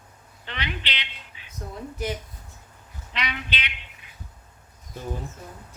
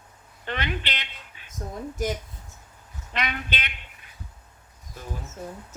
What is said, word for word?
ศูนย์เจ็ดศูนย์เจ็ดหนึ่งเจ็ดศูนย์ศูนย์